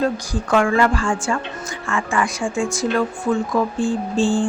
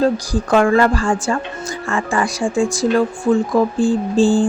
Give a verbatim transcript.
ঘি করলা ভাজা আর তার সাথে ছিল ফুলকপি, বিন,